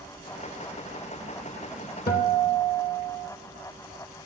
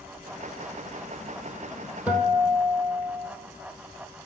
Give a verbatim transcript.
(no speech)